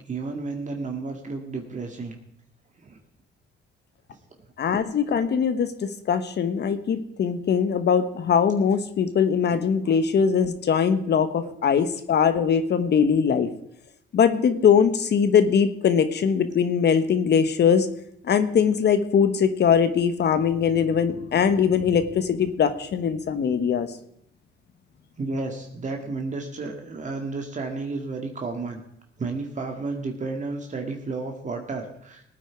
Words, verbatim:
even when the numbers look depressing. As we continue this discussion, I keep thinking about how most people imagine glaciers as giant block of ice far away from daily life. But they don't see the deep connection between melting glaciers and things like food security, farming, and even and even electricity production in some areas. Yes, that underst- understanding is very common. Many farmers depend on steady flow of water